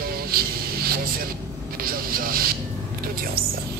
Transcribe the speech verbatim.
qui concerne nos âmes d'audience.